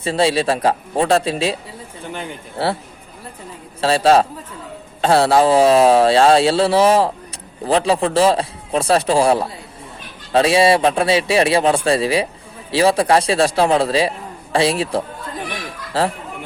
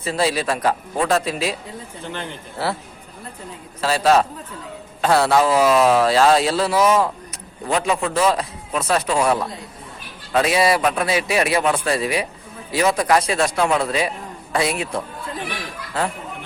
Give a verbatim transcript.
ಇಂದ ಇಲ್ಲಿ ತನಕ ಊಟ ತಿಂಡಿ ಚೆನ್ನಾಯ್ತಾ? ನಾವು ಯಾ ಎಲ್ಲೂ ಹೋಟ್ಲ ಫುಡ್ಡು ಕೊಡ್ಸೋ ಅಷ್ಟು ಹೋಗಲ್ಲ. ಅಡುಗೆ ಭಟ್ರನೇ ಇಟ್ಟು ಅಡುಗೆ ಮಾಡಿಸ್ತಾ ಇದ್ದೀವಿ. ಇವತ್ತು ಕಾಶಿ ದರ್ಶನ ಮಾಡಿದ್ರಿ, ಹೆಂಗಿತ್ತು? ಹಾಂ